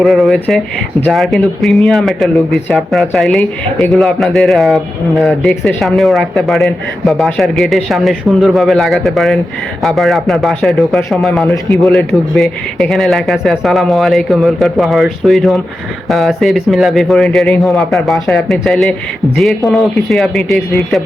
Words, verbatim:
করে রয়েছে, যা কিন্তু প্রিমিয়াম একটা লুক দিচ্ছে। আপনারা চাইলেই এগুলো আপনাদের ডেস্কের সামনেও রাখতে পারেন বা বাসার গেটের সামনে সুন্দরভাবে লাগাতে পারেন। আবার আপনার বাসায় ঢোকার সময় মানুষ কি বলে ঢুকবে, এখানে লেখা আছে আসসালামু আলাইকুম, welcome to our sweet home, সে বিসমিল্লাহ বিফোর এন্টারিং হোম। আপনার বাসায় আপনি চাইলে যে কোনো কিছুই আপনি টেক্সট লিখতে